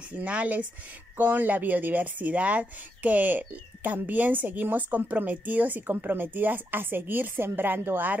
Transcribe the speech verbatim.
medicinales, con la biodiversidad, que también seguimos comprometidos y comprometidas a seguir sembrando árboles.